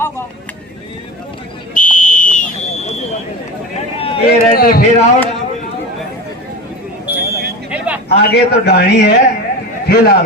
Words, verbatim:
ये रेडी फिर आउट, आगे तो ढाणी है फिलहाल।